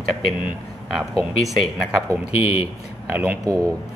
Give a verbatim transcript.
จะเป็นผงพิเศษนะครับผมที่หลวงปู่